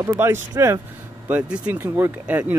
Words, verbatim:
upper body strength, but this thing can work at, you know,